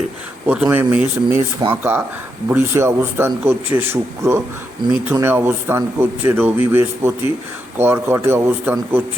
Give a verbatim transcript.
প্রথমে মেষ, মেষ ফাঁকা, বৃষে অবস্থান করছে শুক্র, মিথুনে অবস্থান করছে রবি বৃহস্পতি, কর্কটে অবস্থান করছে